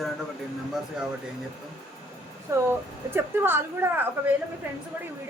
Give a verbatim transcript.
అంటే ఒక ten members కాబట్టి ఏం చెప్తాం. సో చెప్తే వాళ్ళు కూడా ఒకవేళ మీ ఫ్రెండ్స్ కూడా ఈ వీడియో